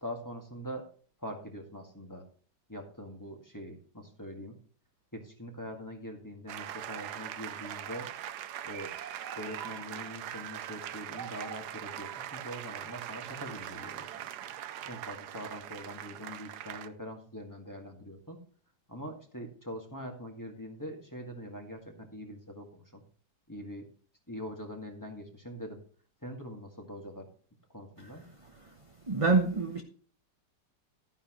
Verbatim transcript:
Daha sonrasında fark ediyorsun aslında yaptığın bu şeyi, nasıl söyleyeyim. Yetişkinlik hayatına girdiğinde, meslek hayatına girdiğinde e, öğretmenliğinin senin söylediğini daha rahat görebiliyorsun. Çünkü o zamanlar sana şaka gibi geliyor. En fazla sağdan soldan duyduğun bir iki tane referans üzerinden değerlendiriyorsun. Ama işte çalışma hayatıma girdiğinde şey dedim ya, ben gerçekten iyi bir lisede okumuşum. İyi bir, işte iyi hocaların elinden geçmişim dedim. Senin durumun nasıldı hocalar konusunda? Ben